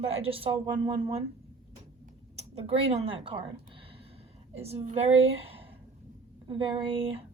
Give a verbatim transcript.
but I just saw one one one. The green on that card is very, very